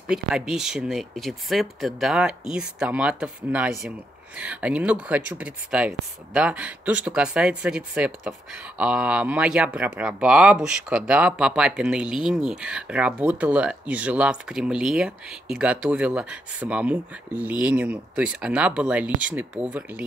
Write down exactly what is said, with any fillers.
Теперь обещанные рецепты, да, из томатов на зиму. Немного хочу представиться, да, то, что касается рецептов. А, моя прапрабабушка, да, по папиной линии работала и жила в Кремле и готовила самому Ленину. То есть она была личный повар Ленина.